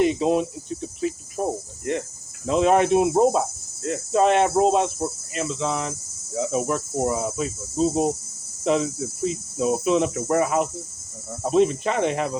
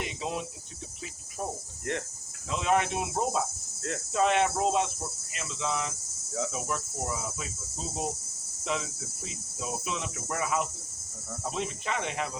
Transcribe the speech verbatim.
They're going into complete control. Yeah. No, they already doing robots. Yeah. They already have robots work for Amazon. Yep. They'll work for uh, places like Google. So the police, you know, filling up their warehouses. Uh-huh. I believe in China they have a